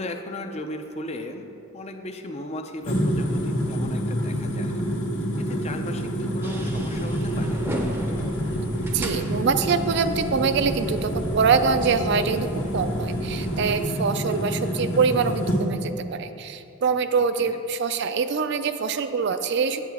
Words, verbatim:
এখন আর জমির ফুলে অনেক বেশি মৌমাছি বা প্রজাপতি তেমন একটা দেখা যায় না। এতে চারপাশে কি কোনো সমস্যা হতে পারে? জি, মৌমাছি আর প্রজাপতি কমে গেলে কিন্তু তখন পরাগায়ন যে হয় এটা কিন্তু খুব কম হয়। তাই ফসল বা সবজির পরিমাণও কিন্তু কমে যেতে পারে। টমেটো যে শসা এই ধরনের যে ফসলগুলো আছে এইসব